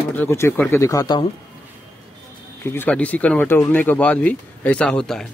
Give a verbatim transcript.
Converter को check करके दिखाता हूँ, क्योंकि इसका डीसी कन्वर्टर उड़ने के बाद भी ऐसा होता है।